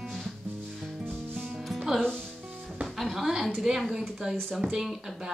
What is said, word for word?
Hello, I'm Hanne and today I'm going to tell you something about